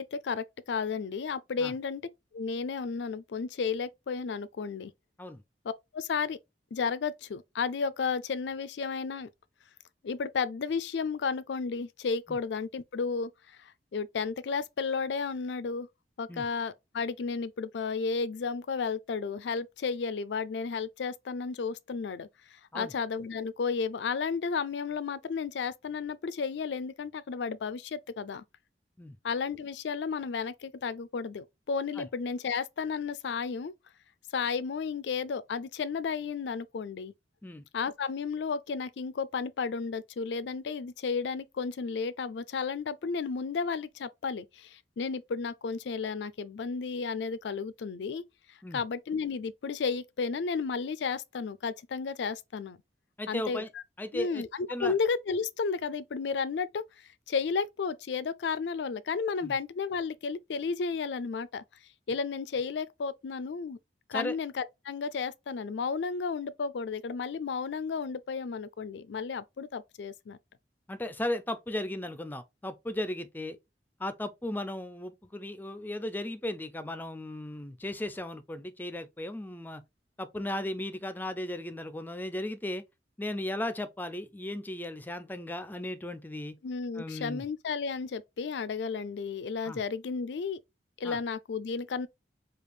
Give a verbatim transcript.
అయితే కరెక్ట్ కాదండి. ఆ! అప్పుడేంటంటే నేనే ఉన్నాను. పోనీ చేయలేకపోయాననుకోండి. అవును. ఒక్కోసారి జరగచ్చు. అది ఒక చిన్న విషయమైనా ఇప్పుడు పెద్ద విషయం కనుకోండి హ్మ్. చేయకూడదు. అంటే ఇప్పుడు ఇవ్ టెన్త్ క్లాస్ పిల్లోడే ఉన్నాడు. ఒక హ్మ్. వాడికి నేనిప్పుడు ప ఏ ఎగ్జామ్‌కో వెళ్తాడు. హెల్ప్ చెయ్యాలి. వాడు నేను హెల్ప్ చేస్తానని చూస్తున్నాడు. ఆ అవును. చదవడానికో ఏవో అలాంటి సమయంలో మాత్రం నేను చేస్తానన్నప్పుడు చెయ్యాలి. ఎందుకంటే అక్కడ వాడి భవిష్యత్తు కదా! హ్మ్. అలాంటి విషయాల్లో మనం వెనక్కికి తగ్గకూడదు. పోనీలే అవును. ఇప్పుడు నేను చేస్తానన్న సాయం, సాయమో ఇంకేదో అది చిన్నదయ్యిందనుకోండి. హ్మ్. ఆ సమయంలో ఓకే. నాకింకో పని పడుండొచ్చు. లేదంటే ఇది చేయడానికి కొంచెం లేట్ అవ్వచ్చు. అలాంటప్పుడు నేను ముందే వాళ్ళకి చెప్పాలి. నేనిప్పుడు నాకు కొంచెం ఇలా నాకు ఇబ్బంది అనేది కలుగుతుంది. హ్మ్. కాబట్టి నేనిది ఇప్పుడు చేయకపోయినా నేను మళ్ళీ చేస్తాను. ఖచ్చితంగా చేస్తాను. అయితే ఒక అంతేగా అయితే హ్మ్. అంటే చిన్న ముందుగా తెలుస్తుంది కదా! ఇప్పుడు మీరన్నట్టు చేయలేకపోవచ్చు ఏదో కారణాల వల్ల. కానీ మనం హ్మ్. వెంటనే వాళ్ళకెళ్ళి తెలియజేయాలనమాట. ఇలా నేను చేయలేకపోతున్నాను. కానీ సరే నేను ఖచ్చితంగా చేస్తానని. మౌనంగా ఉండిపోకూడదు. ఇక్కడ మళ్ళీ మౌనంగా ఉండిపోయామనుకోండి, మళ్ళీ అప్పుడు తప్పు చేసినట్టు. అంటే సరే తప్పు జరిగిందనుకుందాం. తప్పు జరిగితే, ఆ తప్పు మనం ఒప్పుకుని ఓ ఏదో జరిగిపోయింది. ఇక మనం చేసేసామనుకోండి, చేయలేకపోయాం. మ తప్పు నాది, మీది కాదు నాదే జరిగిందనుకుందాం. అదే జరిగితే నేను ఎలా చెప్పాలి? ఏం చెయ్యాలి శాంతంగా అనేటువంటిది హ్మ్. హ్మ్. క్షమించాలి అని చెప్పి అడగాలండి. ఇలా ఆ! జరిగింది. ఆ! ఇలా నాకు దీనికన్నా